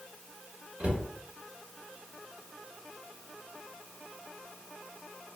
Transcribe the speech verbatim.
(no speech)